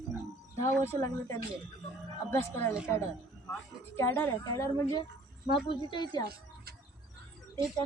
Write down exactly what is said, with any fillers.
दहा वर्ष लागले त्यांनी अभ्यास करायला. कॅडर कॅडर आहे. कॅडर म्हणजे महापूजीचा इतिहास. ते